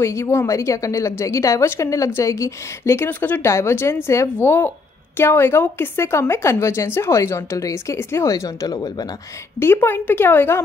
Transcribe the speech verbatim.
होगी वो हमारी क्या करने लग जाएगी, डाइवर्ज करने लग जाएगी। लेकिन उसका जो डाइवर्जेंस है वो क्या होएगा, वो किससे कम है, कन्वर्जेंस है हॉरिजॉन्टल रेज के, इसलिए हॉरिजॉन्टल ओवल बना। डी पॉइंट पे क्या होएगा,